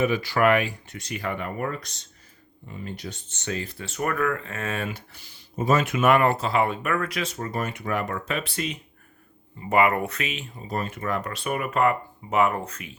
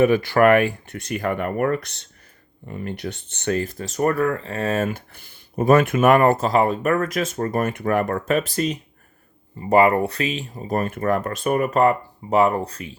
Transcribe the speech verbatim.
Give it a try to see how that works. Let me just save this order, and we're going to non-alcoholic beverages. We're going to grab our Pepsi, bottle fee. We're going to grab our soda pop, bottle fee.